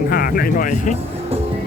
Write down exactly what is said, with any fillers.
หาหน่อยๆ